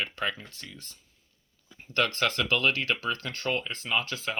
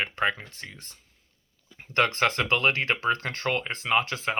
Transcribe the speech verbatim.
pregnancies. The accessibility to birth control is not just a